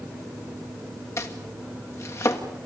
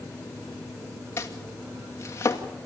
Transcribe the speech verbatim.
(no speech)